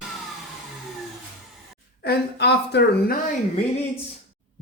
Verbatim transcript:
And after nine minutes,